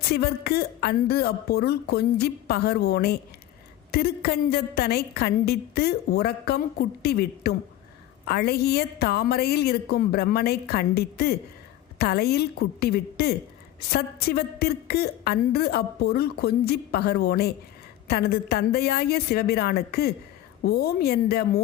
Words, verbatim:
சிவர்க்கு அன்று அப்பொருள் கொஞ்சிப் பகர்வோனே திருக்கஞ்சத்தனை கண்டித்து உறக்கம் குட்டி விட்டும் அழகிய தாமரையில் இருக்கும் பிரம்மனை கண்டித்து தலையில் குட்டிவிட்டு சச்சிவத்திற்கு அன்று அப்பொருள் கொஞ்சிப் பகர்வோனே தனது தந்தையாகிய சிவபிரானுக்கு ஓம் என்ற